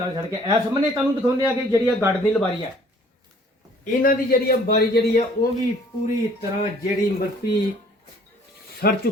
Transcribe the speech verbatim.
ਛੱਡ ਕੇ ਇਹ ਸਾਹਮਣੇ ਤੁਹਾਨੂੰ ਦਿਖਾਉਂਦੇ ਆ ਕਿ ਜਿਹੜੀ ਗੱਡ ਦੀ ਲਵਾਰੀ ਹੈ ਇਹਨਾਂ ਦੀ ਜਿਹੜੀ ਬਾਰੀ ਜਿਹੜੀ ਆ ਉਹ ਵੀ ਪੂਰੀ ਤਰ੍ਹਾਂ ਜਿਹੜੀ ਮਰਪੀ ਸਰ